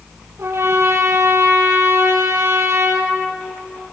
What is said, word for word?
(no speech)